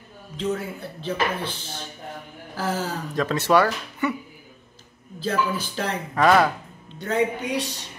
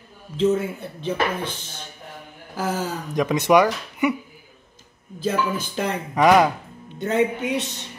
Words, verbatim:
during a Japanese um, Japanese war? Japanese time. Ah. Dry fish